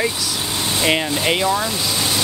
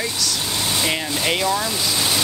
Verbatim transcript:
brakes and A-arms.